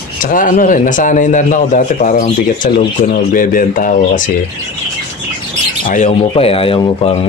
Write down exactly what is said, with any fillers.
Tsaka ano rin, nasanay na rin ako dati, parang ang bigat sa loob ko na magbebenta ako kasi ayaw mo pa eh, ayaw mo pang